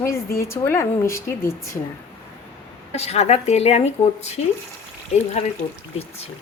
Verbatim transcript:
মিশ দিয়েছি বলে আমি মিষ্টি দিচ্ছি না, সাদা তেলে আমি করছি, এইভাবে দিচ্ছি।